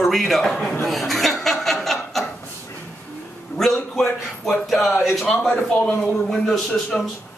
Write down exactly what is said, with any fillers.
burrito. Really quick, what uh, it's on by default on older Windows systems.